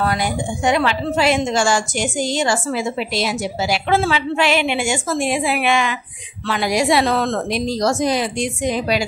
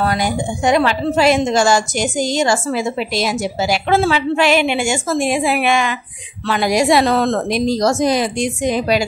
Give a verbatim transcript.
సరే mutton fry ఉంది కదా చేసి రసం ఏదో పెట్టేయి అని చెప్పారు. ఎక్కడుంది మటన్ ఫ్రై? నిన్న చేసుకొని తినేసాగా, మొన్న చేశాను, నేను నీకోసం తీసి పెడ